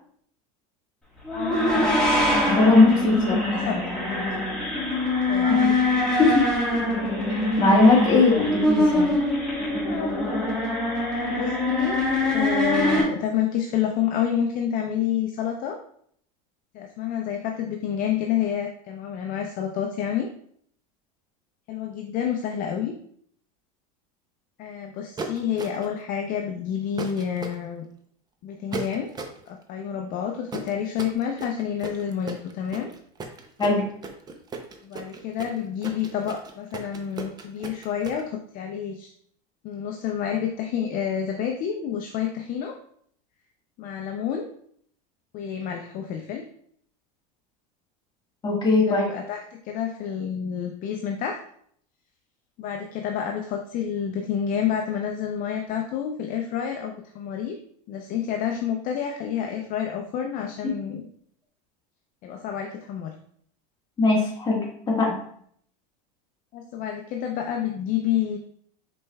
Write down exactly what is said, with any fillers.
Layak ده مالكيش في اللحوم قوي، ممكن تعملي سلطة اسمها زي فتة بتنجان كده، هي كنوع من انواع السلطات يعني، حلوة جدا وسهلة قوي. آه بصي، هي اول حاجة بتجيبي آه بتنجان تقطعيه مربعات وتحطي عليه شوية ملح عشان ينزل ميته، تمام؟ حلو. وبعد كده بتجيبي طبق مثلا كبير شوية وتحطي عليه نص معلقة طحين آه زبادي وشوية طحينة مع ليمون وملح وفلفل. اوكي ده كويس. بيبقى تحت كده في البيز من تحت. بعد كده بقى بتحطي البتنجان بعد ما نزل المية بتاعته في الاير فراير او بتحمريه، بس انتي عادة عشان مبتدئة خليها اير فراير او فرن عشان يبقى صعب عليكي تحمري. ماشي حلو اتفقنا. بس وبعد كده بقى بتجيبي